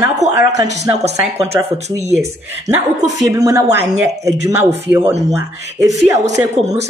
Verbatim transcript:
Now ko Arab countries now ko sign contract for two years. Na uko fie bi mo na wanye adwuma wo fie ho no mu a. E fie a wo se ko mu no